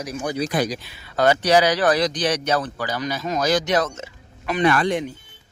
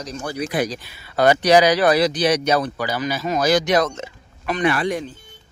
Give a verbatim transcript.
બધી મોજ વિખાઈ ગઈ. હવે અત્યારે જો અયોધ્યા જ જવું જ પડે અમને. શું અયોધ્યા અમને હાલે નહીં.